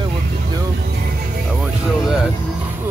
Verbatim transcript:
What to do? I won't show that.